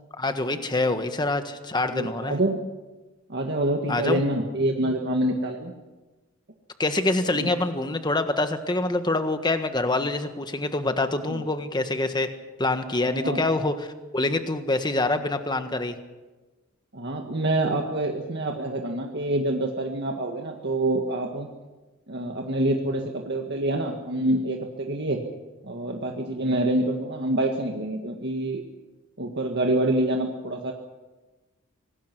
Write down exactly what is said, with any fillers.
आज हो गई छः, हो गई सर, आज चार दिन हो रहे आ हैं। जाओ, आ जाओ आ जाओ, तीन आ चार जाओ। दिन में होती है, अपना जो काम है निपटा लो। तो कैसे कैसे चलेंगे अपन घूमने, थोड़ा बता सकते हो क्या? मतलब थोड़ा वो क्या है, मैं घर वाले जैसे पूछेंगे तो बता तो दूं उनको कि कैसे कैसे प्लान किया है, नहीं तो क्या हाँ वो बोलेंगे तू वैसे ही जा रहा है बिना प्लान करे ही। हाँ, मैं आप इसमें आप ऐसे करना कि जब दस तारीख में आप आओगे ना, तो आप अ, अपने लिए थोड़े से कपड़े वपड़े ले आना, हम एक हफ्ते के लिए। और बाकी चीज़ें मैं अरेंज कर दूंगा, हम बाइक से निकलेंगे क्योंकि ऊपर गाड़ी वाड़ी ले जाना थोड़ा सा